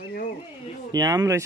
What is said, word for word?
यहाँ पनि रहेछ